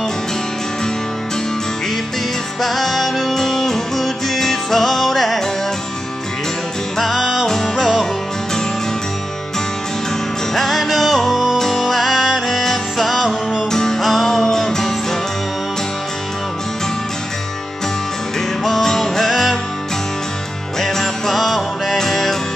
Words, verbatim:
If this battle would just hold out till tomorrow, I know I'd have sorrow all the sun. But it won't hurt when I fall down.